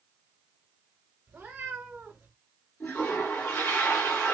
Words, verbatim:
(no speech)